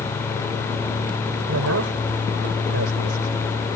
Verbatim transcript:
Ja.